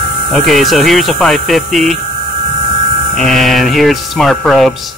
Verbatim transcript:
Okay, so here's a five fifty, and here's the smart probes.